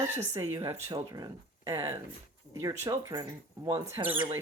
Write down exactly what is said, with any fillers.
let's just say you have children and your children once had a relationship